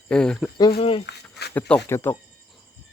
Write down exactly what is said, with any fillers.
เออเออจะตกจะตก